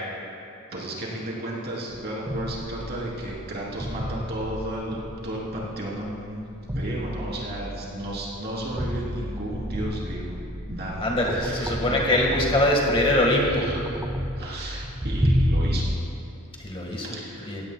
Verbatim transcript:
pues es que a fin de cuentas God of War se trata de que Kratos mata todo el, todo el panteón griego, ¿no? O sea, no, no sobrevive ningún dios griego, nada. Ándale, se supone que él buscaba destruir el Olimpo. Y lo hizo. Y lo hizo, bien.